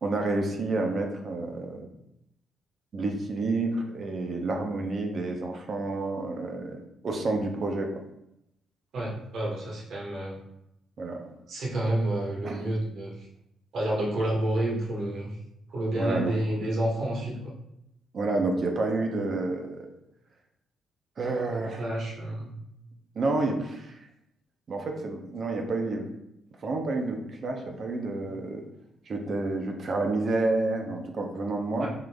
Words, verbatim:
on a réussi à mettre euh, l'équilibre et l'harmonie des enfants euh, au centre du projet, quoi. Ouais, ouais, bah, ça c'est quand même, euh, Voilà. c'est quand même euh, le mieux de, on va dire, de collaborer pour le, pour le Voilà, bien-être donc, des, des enfants ensuite, quoi. voilà, donc il n'y a pas eu de... De euh, clash. euh. non, il y a- mais en fait, c'est- non, il n'y a pas eu, il y a vraiment pas eu de clash, il n'y a pas eu de... Je vais te, je vais te faire la misère, en tout cas venant de Ouais. moi.